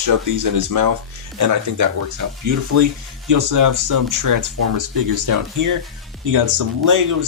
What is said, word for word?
shove these in his mouth, and I think that works out beautifully. You also have some Transformers figures down here. You got some Legos